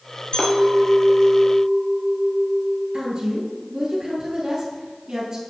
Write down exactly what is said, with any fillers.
"And you? Will you come to the desk? Yet